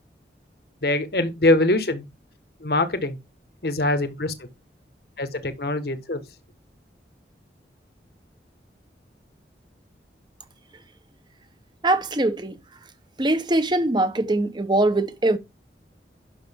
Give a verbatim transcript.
The, and the evolution in marketing is as impressive as the technology itself. Absolutely. PlayStation marketing evolved with ev-